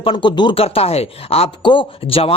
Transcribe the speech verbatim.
पन को दूर करता है। आपको जवान